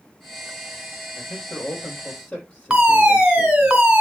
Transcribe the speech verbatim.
I think they're open till six, said David.